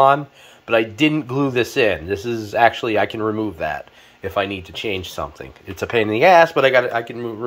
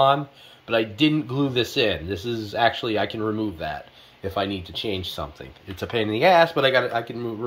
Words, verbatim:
on, but I didn't glue this in. This is actually, I can remove that if I need to change something. It's a pain in the ass, but I got I can